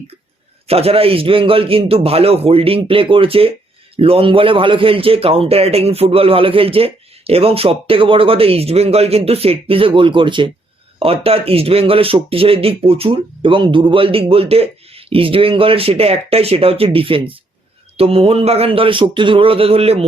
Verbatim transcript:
তাছাড়া ইস্টবেঙ্গল কিন্তু ভালো হোল্ডিং প্লে করছে, লং বলে ভালো খেলছে, কাউন্টার অ্যাটাকিং ফুটবল ভালো খেলছে এবং সব থেকে বড় কথা ইস্টবেঙ্গল কিন্তু সেট পিসে গোল করছে। অর্থাৎ ইস্টবেঙ্গলের শক্তিশালী দিক প্রচুর এবং দুর্বল দিক বলতে ইস্টবেঙ্গলের সেটা একটাই, সেটা হচ্ছে ডিফেন্স। তো মোহনবাগান দলের শক্তি দুর্বলতা ধরলে